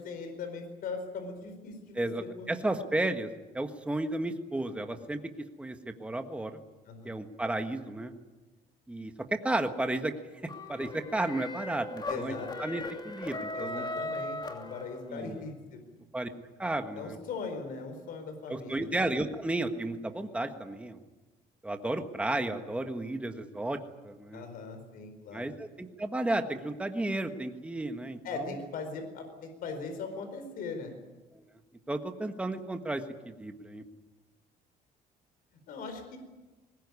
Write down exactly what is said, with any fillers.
Sim, também fica fica muito difícil de você Exa essas conciliar. férias é o sonho da minha esposa, ela sempre quis conhecer Bora Bora, que é um Aham. paraíso, né, e só que é caro, o paraíso aqui paraíso é caro, não é barato, então a gente tá Exato, nesse equilíbrio, então exatamente, é um paraíso e caríssimo. o paraíso é caro, É um né. sonho, né, é um sonho da É o sonho família. dela e eu também, eu tenho muita vontade também, eu eu adoro praia, eu adoro ilhas exóticas, né, Aham, sim, mas claro. tem que trabalhar, tem que juntar dinheiro, tem que, né, É, tem que então fazer a tem que fazer isso acontecer, né. É, então eu tô tentando encontrar esse equilíbrio aí. Não, acho que